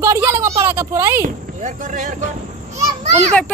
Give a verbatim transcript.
गाड़िया लगा पड़ा का फोराई यार कर रे यार कर उन पे